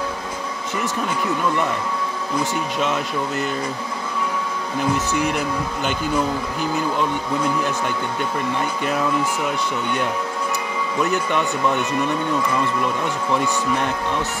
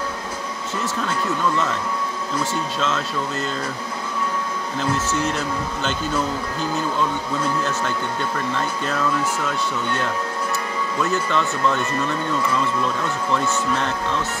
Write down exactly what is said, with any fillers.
She is kind of cute, no lie. And we see Josh over here. And then we see them, like, you know, he meeting with all women, he has like a different nightgown and such. So yeah. What are your thoughts about this? You know, let me know in the comments below. That was a funny smack. I'll see